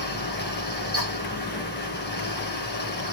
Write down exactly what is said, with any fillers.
(no speech)